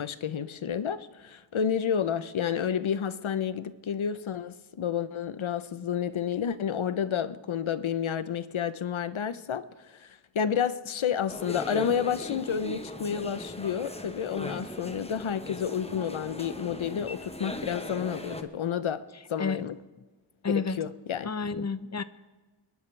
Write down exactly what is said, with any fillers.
başka hemşireler öneriyorlar. Yani öyle bir hastaneye gidip geliyorsanız babanın rahatsızlığı nedeniyle hani orada da bu konuda benim yardıma ihtiyacım var dersen, yani biraz şey aslında aramaya başlayınca önüne çıkmaya başlıyor. Tabii ondan sonra da herkese uygun olan bir modeli oturtmak biraz zaman alıyor. Tabii ona da zaman Evet, ayırmak evet, gerekiyor yani. aynen. Yani